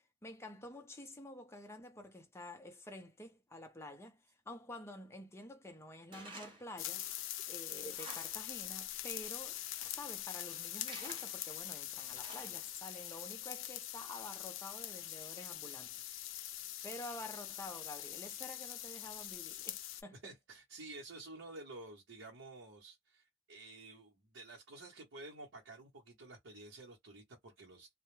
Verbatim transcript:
Me encantó muchísimo Boca Grande porque está eh, frente a la playa, aun cuando entiendo que no es la mejor playa eh, de Cartagena, pero, ¿sabes? Para los niños les gusta porque, bueno, entran a la playa, salen. Lo único es que está abarrotado de vendedores ambulantes. Pero abarrotado, Gabriel. Eso era que no te dejaban vivir. Sí, eso es uno de los, digamos, eh, de las cosas que pueden opacar un poquito la experiencia de los turistas, porque los